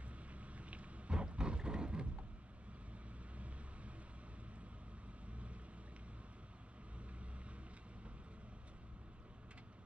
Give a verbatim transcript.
(no speech)